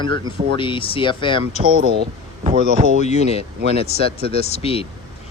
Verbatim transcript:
one hundred forty C F M total for the whole unit when it's set to this speed.